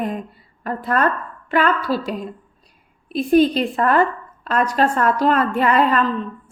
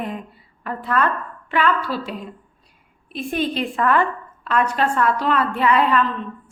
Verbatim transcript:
हैं अर्थात प्राप्त होते हैं। इसी के साथ आज का सातवां अध्याय हम